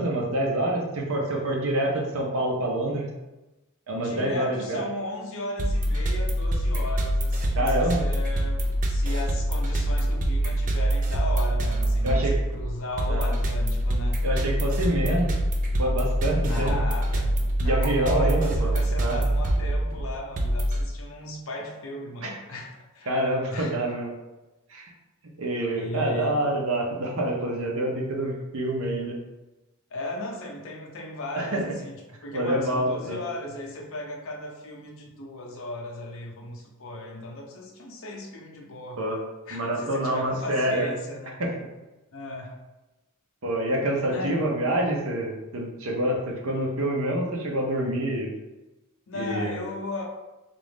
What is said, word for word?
Umas dez horas? Se for, se eu for direto de São Paulo para Londres, é umas dez horas Direto de viagem. são onze horas e meia, doze horas, assim, se, Caramba! é, se as condições do clima tiverem da hora mesmo, assim, Eu pra você achei, cruzar o Atlântico, né? eu achei que fosse menos. Foi bastante tempo. Ah, De não, avião pô, ainda, você pô. vai sentar Ah, num tempo lá, mano, dá pra assistir uns par de filme, mano. caramba, dá mesmo. E, ah, da E hora, da, da hora, pô, já deu a dica do filme ainda. É, não, tem, tem, tem vários, assim, tipo, porque, Vou mano, são levar doze pra. horas, aí você pega cada filme de duas horas ali, vamos supor, então dá pra você assistir uns seis filmes de boa, Pô, se você maratonar tiver uma com série. paciência, né? É. Pô, e é cansativa a É. viagem? Você, você chegou, você ficou no filme mesmo ou você chegou a dormir Não, e. eu,